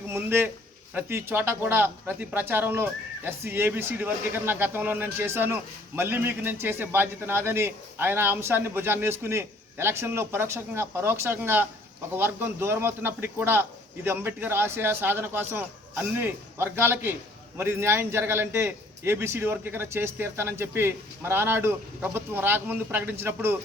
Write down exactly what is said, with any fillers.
ముందే ప్రతి చోట కూడా ప్రతి ప్రచారంలో ఎస్సీ ఏబిసిడి వర్గీకరణ గతంలో నేను చేశాను, మళ్ళీ మీకు నేను చేసే బాధ్యత నాదని ఆయన అంశాన్ని భుజాన్ని వేసుకుని ఎలక్షన్లో పరోక్షంగా పరోక్షంగా ఒక వర్గం దూరమవుతున్నప్పటికీ కూడా ఇది అంబేద్కర్ ఆశయ సాధన కోసం అన్ని వర్గాలకి మరి న్యాయం జరగాలంటే ఏబిసిడి వర్గీకరణ చేసి తీరుతానని చెప్పి మరి ఆనాడు ప్రభుత్వం రాకముందు ప్రకటించినప్పుడు